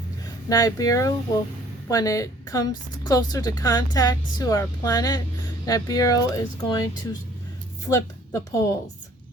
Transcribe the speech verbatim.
Nibiru will, when it comes closer to contact to our planet, Nibiru is going to flip the poles.